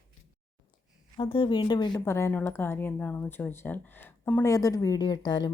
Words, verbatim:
അത് വീണ്ടും വീണ്ടും പറയാനുള്ള കാര്യം എന്താണെന്ന് ചോദിച്ചാൽ, നമ്മൾ ഏതൊരു വീഡിയോ ഇട്ടാലും